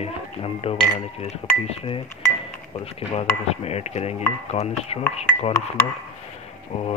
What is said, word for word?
हम डो बनाने के लिए इसको पीस रहे हैं और उसके बाद हम इसमें ऐड करेंगे कॉर्न स्टार्च, कॉर्नफ्लोर और